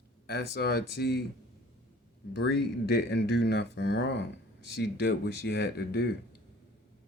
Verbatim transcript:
S R T Bree didn't do nothing wrong. She did what she had to do.